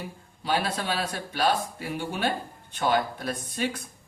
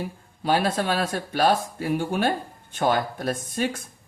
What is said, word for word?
মাইনাসে মাইনাসে প্লাস তিন দুগুণে ছয়, তাহলে সিক্স